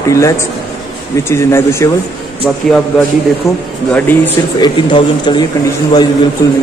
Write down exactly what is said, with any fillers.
Three lakhs which is negotiable. बाकी आप गाड़ी देखो, गाड़ी सिर्फ एटीन थाउजेंड चली है, कंडीशन वाइज बिल्कुल नहीं।